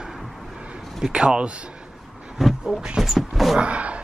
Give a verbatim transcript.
because oh shit.